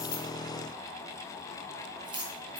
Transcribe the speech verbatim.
(no speech)